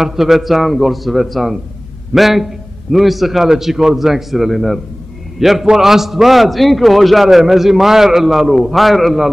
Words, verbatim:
Artëveçan, Gorsëveçan. Մենք նույն սխալը չկործենք սիրելիներ։ Երբ որ Աստված ինքը հոժար է մեզի մայր ըլնալու, հայր ըլնալու